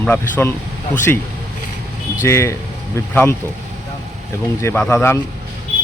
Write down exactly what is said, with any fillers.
আমরা ভীষণ খুশি যে বিভ্রান্ত এবং যে বাধাদান